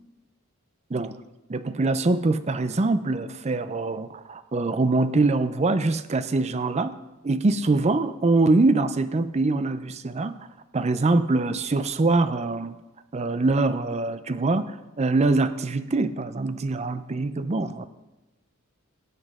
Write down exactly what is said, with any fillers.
Donc, les populations peuvent, par exemple, faire euh, euh, remonter leur voix jusqu'à ces gens-là et qui souvent ont eu, dans certains pays, on a vu cela, par exemple, surseoir euh, euh, leur, euh, tu vois, euh, leurs activités. Par exemple, dire à un pays que, bon,